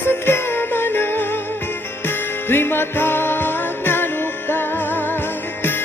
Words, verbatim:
Setiap mana, terima kasih.